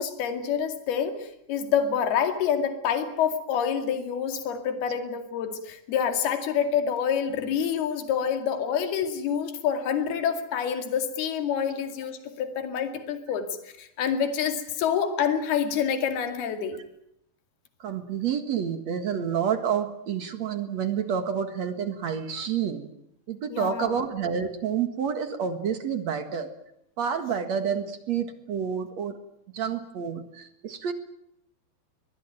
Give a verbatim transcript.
most dangerous thing is the variety and the type of oil they use for preparing the foods. They are saturated oil, reused oil. The oil is used for hundred of times. The same oil is used to prepare multiple foods, and which is so unhygienic and unhealthy. Completely. There's a lot of issue on when we talk about health and hygiene. If we talk Yeah. about health, home food is obviously better, far better than street food or junk food. Street